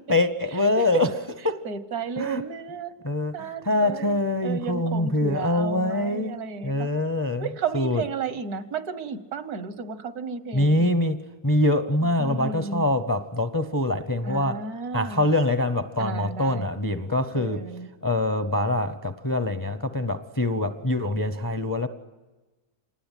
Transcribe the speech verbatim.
เป๊ะเวอร์ แต่ใจลืมเนื้อ เออ ถ้าถ้าเธอ เธอเออ ยังคงเผื่อเอาไว้ อะไรอย่างเงเีอ้ยค่ะ อ เฮ้ย เขาสมีเพลงด อะไรอีกนะ มันจะมีอีกเปล่า? เหมือนรู้สึกว่าเขาจะมีเพลง มี มี มีเยอะมาก อืแล้วบัสก็ชอม บๆ ๆ แบบ ดร. Full หลายเพลง เพอราะว่า อ่า เข้าเรื่องเลยแล้วกัน แบบตอา อน ม.ไดต้้ นอะ บิ่มก็คเอือ อ เอ่อ บัสอะกับเพื่อน อะไรอย่างเงี้ย ก็เป็นแบบฟีลแบบอยู่โรงเรียนชายล้วน แล้ว